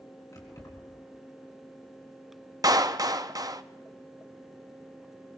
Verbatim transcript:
(no speech)